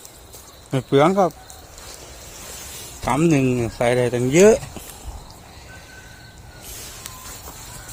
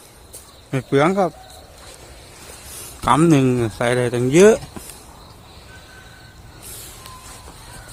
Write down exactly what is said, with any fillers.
ไม่เปลืองครับกำหนึ่งใส่อะไรตั้งเยอะ